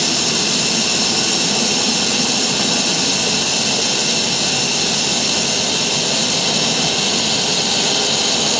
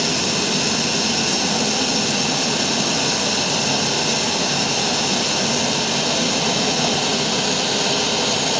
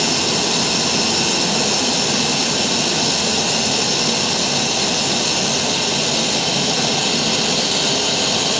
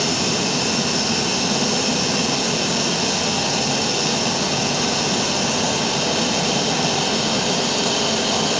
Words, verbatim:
(no speech)